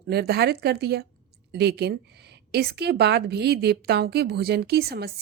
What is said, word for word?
निर्धारित कर दिया। लेकिन इसके बाद भी देवताओं के भोजन की समस्या